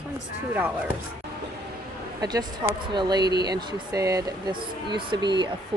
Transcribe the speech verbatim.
This one's two dollars. I just talked to the lady and she said this used to be a